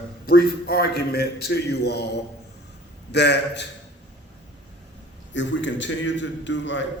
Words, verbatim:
brief argument to you all that if we continue to do like